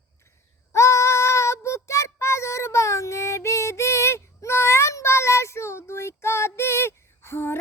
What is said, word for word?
ও বুকের পাজর ভাঙে বিধি নয়ন বলে শুধুই কাঁদি